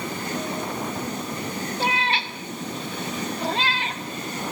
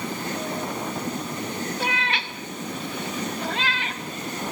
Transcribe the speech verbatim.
(no speech)